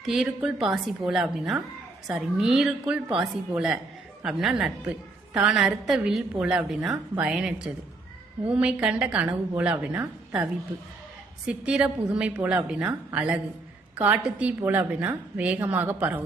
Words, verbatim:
தீருக்குள் பாசி போல அப்படின்னா சாரி நீருக்குள் பாசி போல அப்படின்னா நட்பு. தான் அறுத்த வில் போல அப்படின்னா பயனற்றது. ஊமை கண்ட கனவு போல அப்படின்னா தவிப்பு. சித்திர புதுமை போல அப்படின்னா அழகு. காட்டுத்தீ போல அப்படின்னா வேகமாக பரவும்.